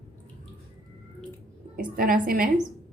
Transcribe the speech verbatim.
इस तरह से मैं